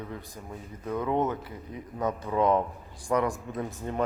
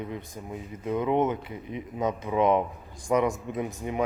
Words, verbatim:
Дивився мої відеоролики і набрав. Зараз будемо знімати.